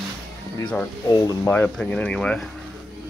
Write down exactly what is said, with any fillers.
These aren't old in my opinion anyway.